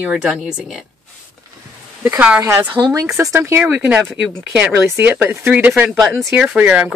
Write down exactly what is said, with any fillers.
you are done using it. The car has HomeLink system here. We can have, you can't really see it, but three different buttons here for your um,